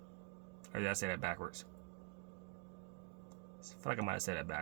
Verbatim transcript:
Or did I say that backwards? I feel like I might have said that backwards.